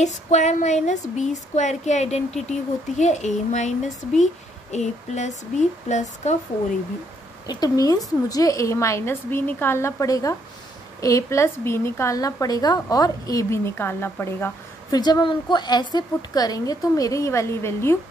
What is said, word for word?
ए square minus B square की identity होती है ए माइनस बी, ए प्लस बी प्लस का four A B. It means मुझे ए माइनस बी निकालना पड़ेगा, ए प्लस बी निकालना पड़ेगा और ए बी निकालना पड़ेगा। फिर जब हम उनको ऐसे पुट करेंगे तो मेरे ये वाली वैल्यू